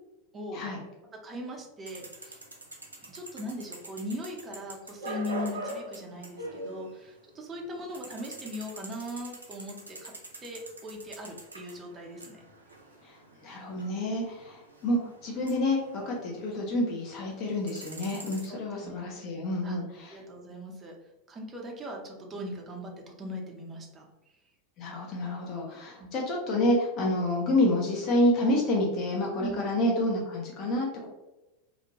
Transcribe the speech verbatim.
をはい。また買いまして、ちょっとなんでしょう、こう匂いからこう睡眠に導くじゃないですけど、ちょっとそういったものも試してみようかなと思って買っておいてあるっていう状態ですね。なるほどね。もう自分でね、分かっていろいろと準備されてるんですよね。うん、それはそうですね。素晴らしい。うんうん。あ、ありがとうございます。環境だけはちょっとどうにか頑張って整えてみました。なるほどなるほど。じゃあちょっとね、あの、グミも実際に試してみて、ま、こうん。れからね、どんな感じかなってこ